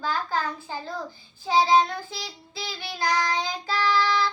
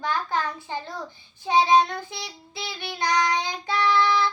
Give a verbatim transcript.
శుభాకాంక్షలు. శరణు సిద్ధి వినాయక